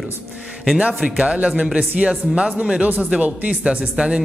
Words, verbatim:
En África, las membresías más numerosas de bautistas están en